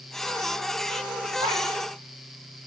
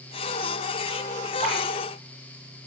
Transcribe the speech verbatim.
(no speech)